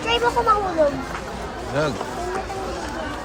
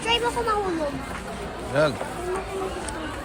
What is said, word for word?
Kaya ba ko mahulog? Yan.